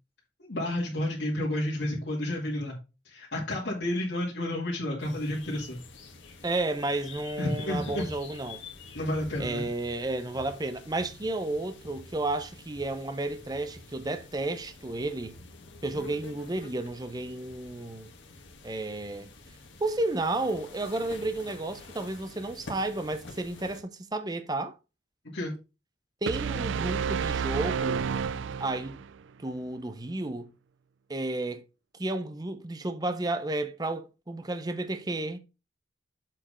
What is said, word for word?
Barra de board game que eu gosto de vez em quando, eu já vi ele lá. A capa dele, eu normalmente não, a capa dele já me interessou. É, mas não, não é bom jogo, não. Não vale a pena. É, né? é, não vale a pena. Mas tinha outro que eu acho que é um Ameritrash, que eu detesto ele. Eu joguei em luderia, não joguei em... É... Por sinal, eu agora lembrei de um negócio que talvez você não saiba, mas que seria interessante você saber, tá? O quê? Tem um grupo de jogo aí do, do Rio, é, que é um grupo de jogo baseado é, para o público L G B T Q.